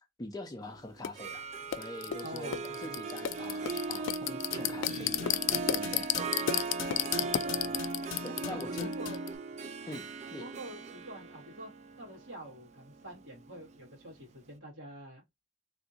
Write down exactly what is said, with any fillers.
比较喜欢喝咖啡啦，所以就是自己在啊啊冲冲咖啡这样。对，在我经过嗯工作时段啊，比如说到了下午可能三点会有个休息时间，大家